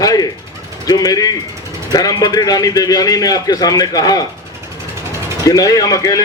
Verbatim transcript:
जो मेरी धर्मपत्नी रानी देवयानी ने आपके सामने कहा कि नहीं हम अकेले